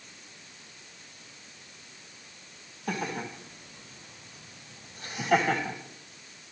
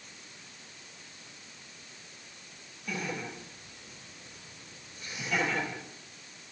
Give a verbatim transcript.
(no speech)